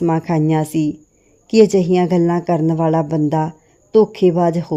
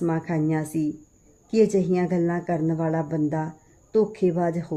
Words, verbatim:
ਸਮਾਂ ਖਾਈਆਂ ਸੀ ਕਿ ਅਜਿਹੀਆਂ ਗੱਲਾਂ ਕਰਨ ਵਾਲਾ ਬੰਦਾ ਧੋਖੇਬਾਜ਼ ਹੋ